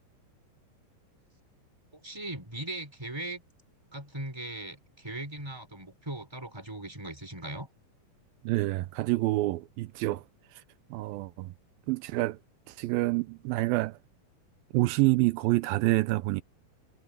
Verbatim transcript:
혹시 미래 계획 같은 게 계획이나 어떤 목표 따로 가지고 계신 거 있으신가요? 네, 가지고 있죠. 어, 그 제가 지금 나이가 오십이 거의 다 되다 보니까